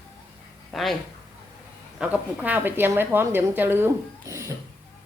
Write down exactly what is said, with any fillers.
ไปเอากระปุกข้าวไปเตรียมไว้พร้อมเดี๋ยวมันจะลืม